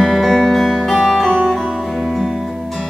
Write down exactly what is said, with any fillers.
(no speech)